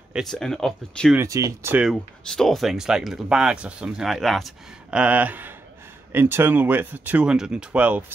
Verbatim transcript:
it's an opportunity to store things like little bags or something like that. Uh, internal width two hundred twelve